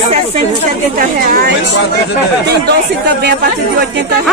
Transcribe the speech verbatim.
sessenta, setenta reais. Tem doce também a partir de oitenta reais.